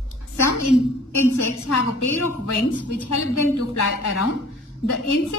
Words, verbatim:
Some in insects have a pair of wings which help them to fly around. The insect